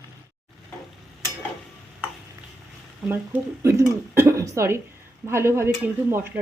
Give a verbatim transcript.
আমার খুব সরি ভালোভাবে কিন্তু মশলা